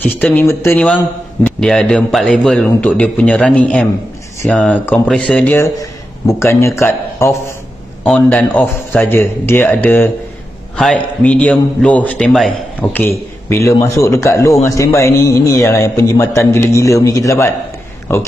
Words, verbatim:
Sistem inverter ni bang, dia ada empat level untuk dia punya running amp. Kompresor dia bukannya cut off, on dan off saja. Dia ada high, medium, low, standby. Okey, bila masuk dekat low dengan standby ni, ini yang penjimatan gila-gila ni kita dapat.